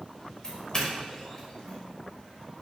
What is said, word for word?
(no speech)